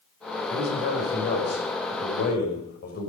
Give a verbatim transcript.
It isn't anything else but the way of the